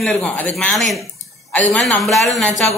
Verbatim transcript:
இருக்கும். அதுக்கு மேல அதுக்கு மேல நம்மளால நினைச்சா